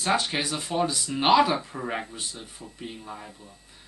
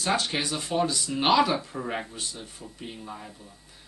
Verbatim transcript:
In such case, the fault is not a prerequisite for being liable.